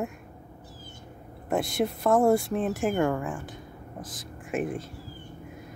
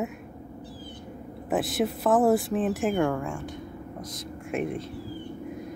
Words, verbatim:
But she follows me and Tigger around. That's crazy.